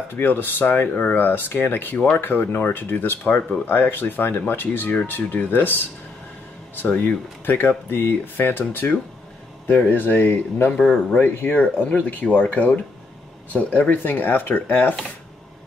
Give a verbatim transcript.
to be able to sign or uh, scan a Q R code in order to do this part, but I actually find it much easier to do this. So you pick up the Phantom two. There is a number right here under the Q R code. So everything after F